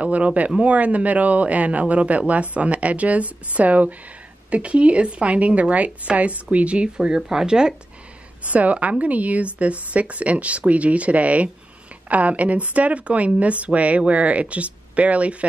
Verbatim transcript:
a little bit more in the middle and a little bit less on the edges. So the key is finding the right size squeegee for your project. So I'm going to use this six inch squeegee today. Um, and instead of going this way where it just barely fits